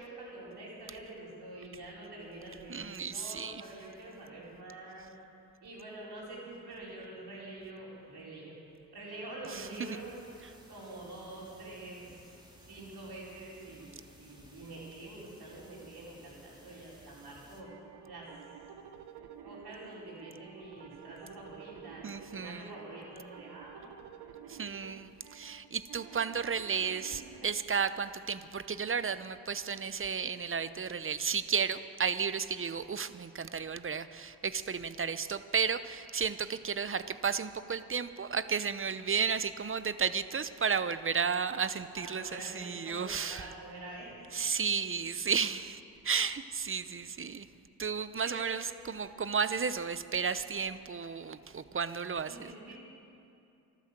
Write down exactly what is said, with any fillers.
Mm, y sí. Y bueno, no sé tú, pero yo releyo, releyo, releo los libros como dos, tres, cinco veces y, y, y me siguen gustando, me siguen encantando y hasta marco las hojas donde vienen mis frases favoritas, mis personajes Ujú. favoritos de ah. Mm. ¿Y tú cuando relees es cada cuánto tiempo? Porque yo la verdad no me he puesto en ese, en el hábito de releer. Sí quiero, hay libros que yo digo, uff, me encantaría volver a experimentar esto, pero siento que quiero dejar que pase un poco el tiempo, a que se me olviden así como detallitos para volver a, a sentirlos Para así, como uff. para la primera vez. Sí, sí, sí, sí, sí. ¿Tú más o menos cómo, cómo haces eso? ¿Esperas tiempo o, o cuándo lo haces?